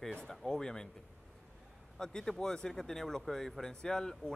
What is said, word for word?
que esta, obviamente. Aquí te puedo decir que tiene bloqueo diferencial,